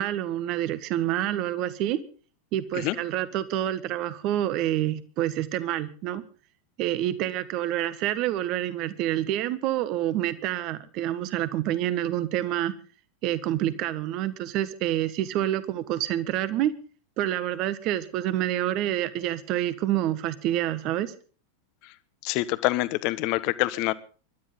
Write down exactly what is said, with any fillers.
o una dirección mal o algo así, y pues uh-huh. que al rato todo el trabajo eh, pues esté mal, ¿no? Eh, y tenga que volver a hacerlo y volver a invertir el tiempo o meta, digamos, a la compañía en algún tema eh, complicado, ¿no? Entonces eh, sí suelo como concentrarme, pero la verdad es que después de media hora ya, ya estoy como fastidiada, ¿sabes? Sí, totalmente, te entiendo. Creo que al final